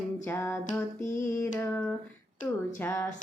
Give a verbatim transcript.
त्यांच्या धोतीर तुझ्या